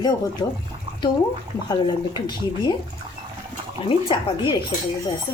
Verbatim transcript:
দিলেও হতো, তবু ভালো লাগবে। একটু ঘি দিয়ে আমি চাপা দিয়ে রেখে দেবো, ব্যাস।